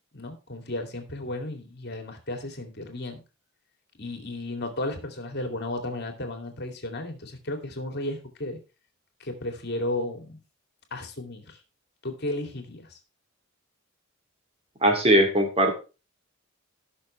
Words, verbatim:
¿no? Confiar siempre es bueno y, y además te hace sentir bien. Y, y no todas las personas de alguna u otra manera te van a traicionar, entonces creo que es un riesgo que, que prefiero asumir. ¿Tú qué elegirías? Así es, comparto.